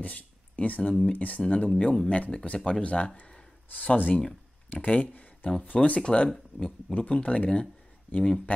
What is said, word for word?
ensinando, ensinando o meu método, que você pode usar sozinho, ok? Então, Fluency Club, meu grupo no Telegram, e o Impact